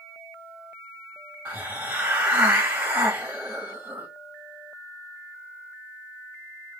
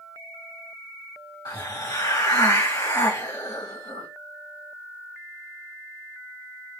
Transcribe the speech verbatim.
(no speech)